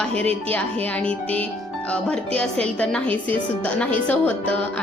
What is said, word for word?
बाहेर येते आहे आणि ते भरती असेल तर नाहीसे सुद्धा नाहीसं होतं.